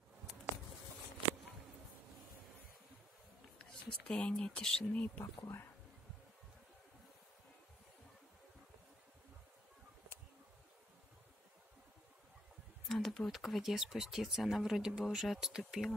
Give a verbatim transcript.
Состояние тишины и покоя. Надо будет к воде спуститься, она вроде бы уже отступила.